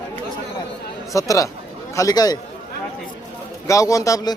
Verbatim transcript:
सतरा. खाली काय गाव कोणतं आपलं?